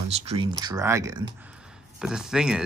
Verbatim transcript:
Dream Dragon. But the thing is,